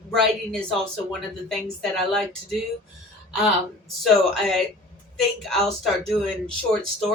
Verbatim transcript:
writing is also one of the things that I like to do. Um, so I think I'll start doing short stories.